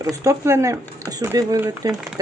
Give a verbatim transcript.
розтоплене сюди вилити.